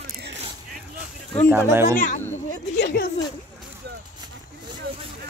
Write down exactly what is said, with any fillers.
কোন বড় জানে আগ দিয়ে গেছে